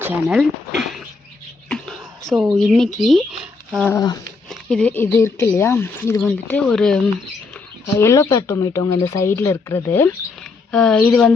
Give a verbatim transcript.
Channel. So இன்றைக்கி இது இது இருக்கு இல்லையா, இது வந்துட்டு ஒரு எல்லோ பேர் டொமேட்டோங்க, இந்த சைடில் இருக்கிறது. இது வந்து